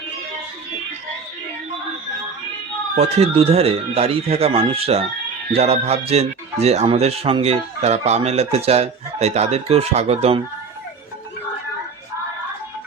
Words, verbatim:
পথের দুধারে দাঁড়িয়ে থাকা মানুষরা যারা ভাবছেন যে আমাদের সঙ্গে তারা পা মেলাতে চায়, তাই তাদেরকেও স্বাগতম।